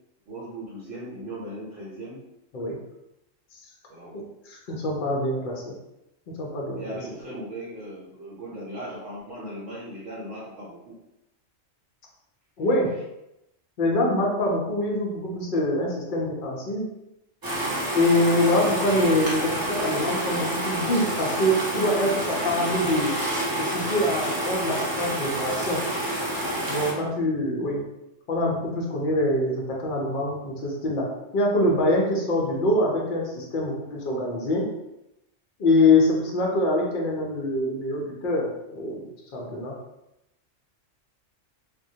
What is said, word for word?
Moi, je joue au douzième et lui, on gagne au treizième. Oui. Ils ne sont pas bien classés. Ils ne sont pas bien classés. Et avec un très mauvais euh, goal d'average, apparemment en Allemagne, les gars ne marquent pas beaucoup. Oui. Les gens ne marquent pas beaucoup, ils jouent beaucoup plus un système défensif. Et voilà pourquoi les défenseurs allemands sont beaucoup plus parce qu'il doit être capable de citer à prendre la phase de création. Bon, quand tu. Oui. On a beaucoup plus connu les attaquants allemands pour ce style-là. Il y a un peu le Bayern qui sort du lot avec un système beaucoup plus organisé. Et c'est pour cela qu'avec elle est le meilleur buteur, tout simplement.